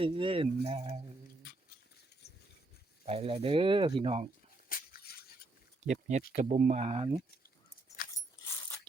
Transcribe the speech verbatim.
ไปแล้วเด้อพี่น้องเก็บเห็ดกระบุมหมาน